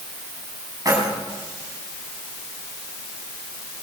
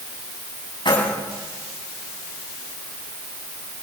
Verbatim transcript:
(no speech)